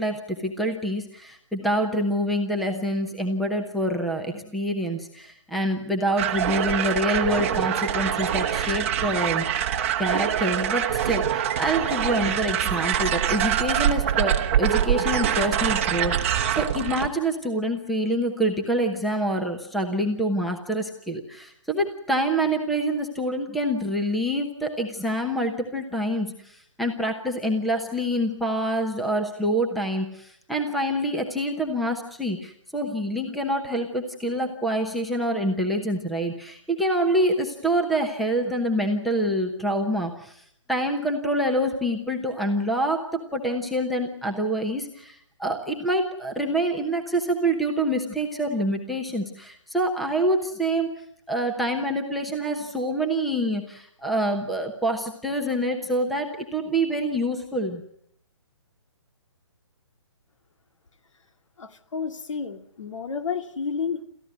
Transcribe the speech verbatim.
life difficulties without removing the lessons embedded for uh, experience and without removing the real world consequences that shape um, character. But still, I'll give you another example that education is per- education and personal growth. So imagine a student failing a critical exam or struggling to master a skill. So with time manipulation, the student can relieve the exam multiple times and practice endlessly in past or slow time and finally achieve the mastery. So healing cannot help with skill acquisition or intelligence, right? It can only restore the health and the mental trauma. Time control allows people to unlock the potential that otherwise uh, it might remain inaccessible due to mistakes or limitations. So I would say uh, time manipulation has so many uh, b- positives in it, so that it would be very useful. Of course, see, moreover, healing